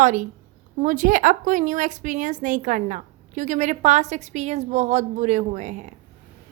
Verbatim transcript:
Sorry, मुझे अब कोई न्यू एक्सपीरियंस नहीं करना क्योंकि मेरे पास एक्सपीरियंस बहुत बुरे हुए हैं।